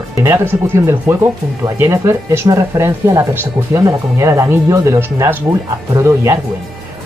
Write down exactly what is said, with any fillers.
La primera persecución del juego, junto a Yennefer, es una referencia a la persecución de la Comunidad del Anillo de los Nazgûl a Frodo y Arwen.